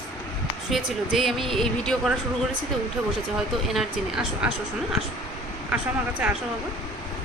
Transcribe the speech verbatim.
শুয়েছিল, যেই আমি এই ভিডিও করা শুরু করেছি তো উঠে বসেছে, হয়তো এনার্জি নেই। আসো আসো শোনো, আসো আসো আমার কাছে, আসো বাবা।